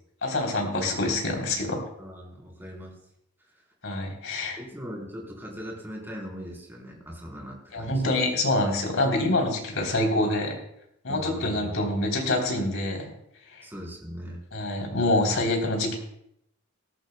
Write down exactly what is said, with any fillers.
朝の散歩すごい好きなんですけど。ああ、わかります。はい。いつもよりちょっと風が冷たいの多いですよね。朝だなっていや、感じ。本当にそうなんですよ。なんで今の時期が最高で、もうちょっとになるともうめちゃくちゃ暑いんで、そうですよね。はい、もう最悪の時期